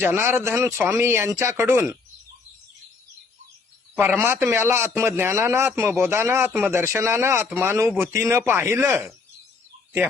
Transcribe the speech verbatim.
जनार्दन स्वामी यांच्याकडून परमात्म्याला आत्मज्ञानानं, आत्मबोधानं, आत्मदर्शनानं, आत्मानुभूतीनं पाहिलं